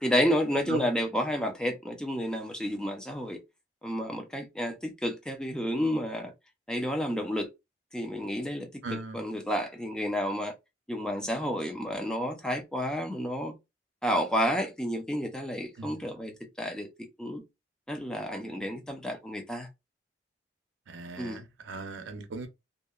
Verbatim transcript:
Thì đấy, nói nói chung là đều có hai mặt hết. Nói chung người nào mà sử dụng mạng xã hội mà một cách, à, tích cực theo cái hướng mà lấy đó làm động lực thì mình nghĩ đấy là tích cực. Ừm. Còn ngược lại thì người nào mà dùng mạng xã hội mà nó thái quá, mà nó ảo quá ấy, thì nhiều khi người ta lại không Ừm. trở về thực tại được thì cũng rất là ảnh hưởng đến cái tâm trạng của người ta. À, Ừm. à, anh cũng